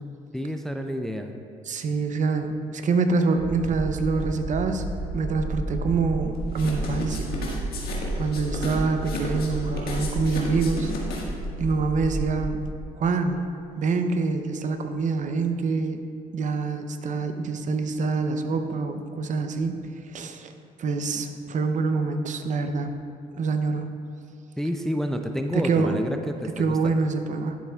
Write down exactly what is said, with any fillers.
Sí, esa era la idea. Sí, o sea, es que me transpor- mientras lo recitabas, me transporté como a mi infancia, cuando yo estaba pequeño, jugaba con mis amigos. Mi mamá me decía, Juan, ven que ya está la comida, ven que ya está, ya está lista la sopa o cosas así. Pues fueron buenos momentos, la verdad, los añoro. Sí, sí, bueno, te tengo Te otro. Me quedó, alegra que te te esté quedó gustando. bueno ese poema.